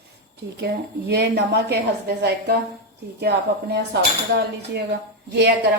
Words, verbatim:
ठीक है। ये नमक है हस्बे जायका, ठीक है, आप अपने हिसाब से डाल लीजिएगा। ये है गरम